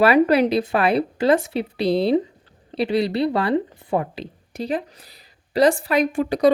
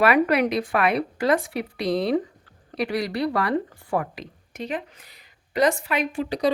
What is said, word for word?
one twenty-five plus fifteen it will be one forty। ठीक है, plus five put करो